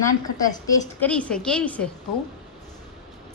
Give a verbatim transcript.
નાન ખટાશ ટેસ્ટ કરી છે, કેવી છે બહુ